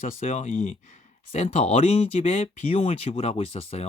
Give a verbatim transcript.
있었어요? 이 센터 어린이집에 비용을 지불하고 있었어요.